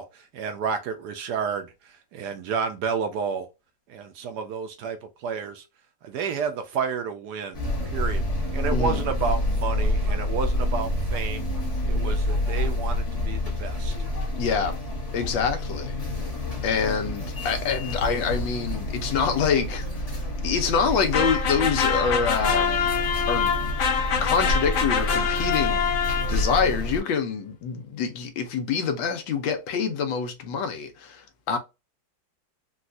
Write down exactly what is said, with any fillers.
and Rocket Richard and John Beliveau and some of those type of players. They had the fire to win, period. And it wasn't about money, and it wasn't about fame. It was that they wanted to be the best. Yeah, exactly. And and I I mean, it's not like it's not like those those are uh, are contradictory or competing desires. You can, if you be the best, you get paid the most money. Uh,